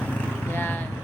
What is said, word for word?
Yan.